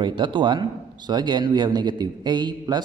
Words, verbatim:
Write that one. So again, we have negative a plus